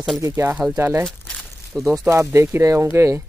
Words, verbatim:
फसल की क्या हालचाल है। तो दोस्तों आप देख ही रहे होंगे